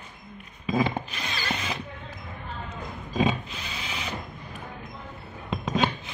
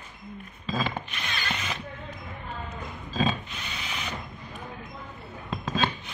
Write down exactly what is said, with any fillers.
(no speech)